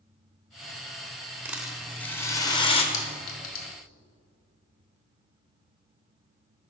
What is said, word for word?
(no speech)